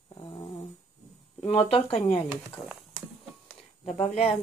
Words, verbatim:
но только не оливковый. Добавляем